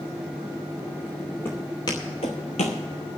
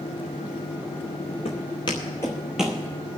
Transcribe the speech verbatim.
(no speech)